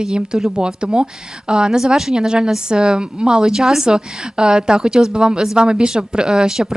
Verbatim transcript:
їм ту любов. Тому на завершення, на жаль, у нас мало часу, та хотілося б вам з вами більше ще про